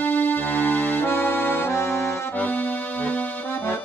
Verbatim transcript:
(no speech)